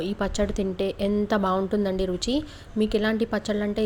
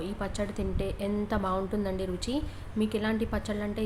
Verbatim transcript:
ఈ పచ్చడి తింటే ఎంత బాగుంటుందండి రుచి. మీకు ఎలాంటి పచ్చళ్ళు అంటే